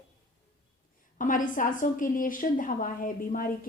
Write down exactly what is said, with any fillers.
हमारी सांसों के लिए शुद्ध हवा है, बीमारी के